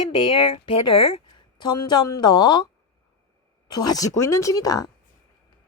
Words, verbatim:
bear better 점점 더 좋아지고 있는 중이다.